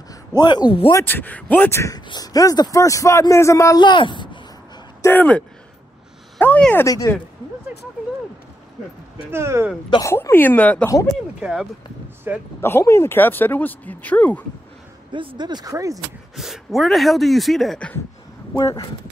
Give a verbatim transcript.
What? What? What? This is the first five minutes of my life. Damn it. Hell yeah, they did. Yes, they fucking did. The, the homie in the the homie in the cab said the homie in the cab said it was true. This that is crazy. Where the hell do you see that? Where?